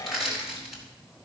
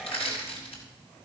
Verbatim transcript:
(no speech)